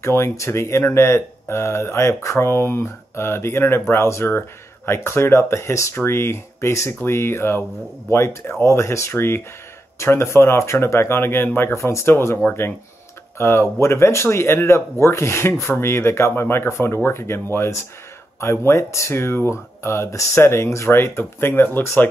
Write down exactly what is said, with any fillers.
going to the internet. Uh, I have Chrome, uh, the internet browser. I cleared out the history, basically uh, wiped all the history, turned the phone off, turned it back on again. Microphone still wasn't working. Uh, what eventually ended up working for me that got my microphone to work again was I went to uh, the settings, right? The thing that looks like